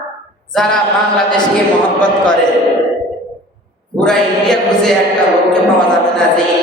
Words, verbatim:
যারা বাংলাদেশকে মহব্বত করে, পুরা ইন্ডিয়া খুঁজে একটা লোককে পাওয়া যাবে না যে